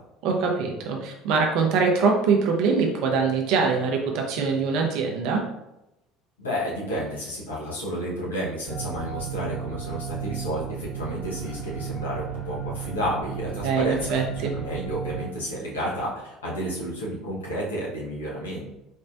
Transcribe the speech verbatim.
Ho capito. Ma raccontare troppo i problemi può danneggiare la reputazione di un'azienda? Beh, dipende, se si parla solo dei problemi senza mai mostrare come sono stati risolti, effettivamente si rischia di sembrare un po' poco affidabili. La Eh, in trasparenza effetti. funziona meglio, ovviamente, se è legata a delle soluzioni concrete e a dei miglioramenti.